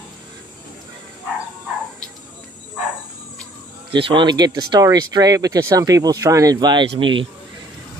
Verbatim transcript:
Just want to get the story straight because some people's trying to advise me